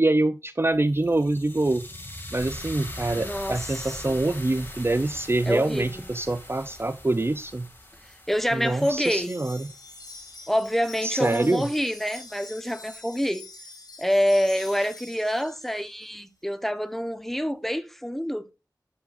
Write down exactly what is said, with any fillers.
E aí eu, tipo, nadei de novo, de boa. Mas assim, cara, Nossa. a sensação horrível que deve ser é realmente horrível. a pessoa passar por isso. Eu já me Nossa afoguei. Senhora. Obviamente Sério? eu não morri, né? Mas eu já me afoguei. É, eu era criança e eu tava num rio bem fundo.